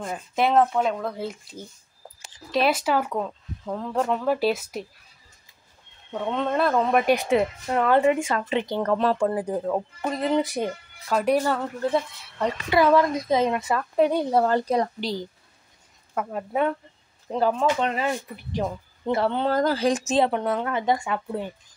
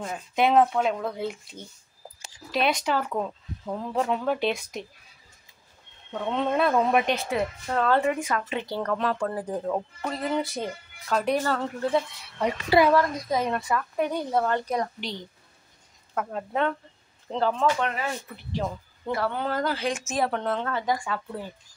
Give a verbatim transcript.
தேங்காய் பால் எவ்வளோ ஹெல்த்தி, டேஸ்ட்டாக இருக்கும். ரொம்ப ரொம்ப டேஸ்ட்டு, ரொம்பனா ரொம்ப டேஸ்ட்டு. நான் ஆல்ரெடி சாப்பிட்ருக்கேன், எங்கள் அம்மா பண்ணுது. அப்படி இருந்துச்சு. கடையில் வாங்குறது அல்ட்ராவாக இருந்துச்சு. நான் சாப்பிட்டதே இல்லை வாழ்க்கையில் அப்படி. அதுதான் எங்கள் அம்மா பண்ணால் எனக்கு பிடிக்கும். எங்கள் அம்மா தான் ஹெல்த்தியாக பண்ணுவாங்க, அதுதான் சாப்பிடுவேன்.